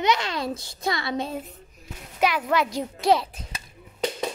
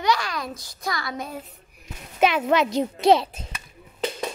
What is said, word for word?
Revenge, Thomas. That's what you get.